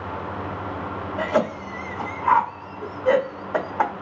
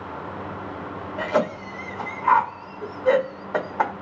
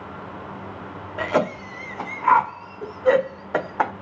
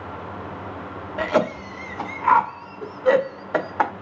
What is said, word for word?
(no speech)